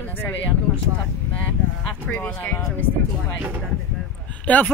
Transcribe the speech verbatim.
Så vi gjerne kanskje tatt med ett mål eller mistet to poeng.